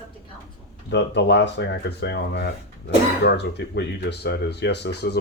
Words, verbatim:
Up to council. The, the last thing I could say on that, in regards with what you just said, is yes, this is a